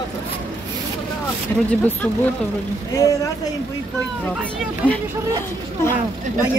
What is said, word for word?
Вроде бы суббота, вроде.